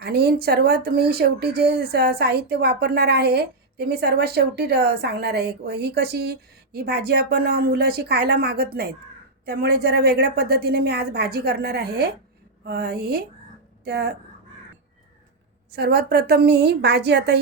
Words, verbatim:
आणि सर्वात मी शेवटी जे साहित्य वापरणार आहे ते मी सर्वात शेवटी सांगणार आहे. ही कशी ही भाजी आपण मुलं अशी खायला मागत नाहीत, त्यामुळे जरा वेगळ्या पद्धतीने मी आज भाजी करणार आहे. ही त्या सर्वात प्रथम मी भाजी आता